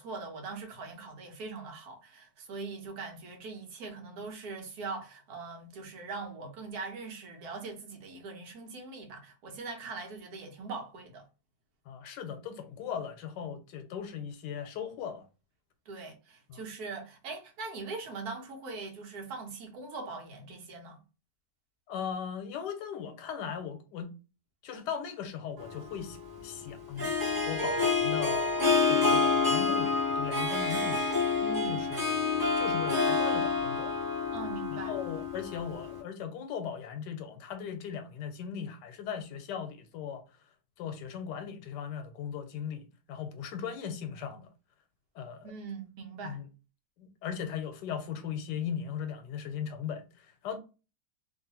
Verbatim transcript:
错的，我当时考研考得也非常的好，所以就感觉这一切可能都是需要，呃，就是让我更加认识、了解自己的一个人生经历吧。我现在看来就觉得也挺宝贵的。啊，是的，都走过了之后，这都是一些收获了。对，就啊。是，哎，那你为什么当初会就是放弃工作保研这些呢？呃，因为在我看来，我我就是到那个时候，我就会想想我保研的就是我保研的目的，读研究生的目的，就是嗯就是为了还是为了找工作。嗯，明然白。后，而且我而且工作保研这种，他的这这两年的经历还是在学校里做做学生管理这方面的工作经历，然后不是专业性上的，呃嗯，明白。嗯，而且他有付要付出一些一年或者两年的时间成本。然后